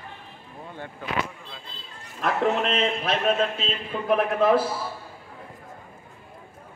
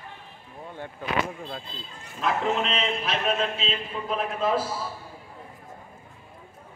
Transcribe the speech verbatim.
আক্রমণে ভাই brother team football একাদশ।